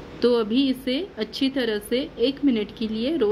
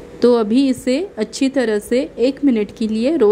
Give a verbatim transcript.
तो अभी इसे अच्छी तरह से एक मिनट के लिए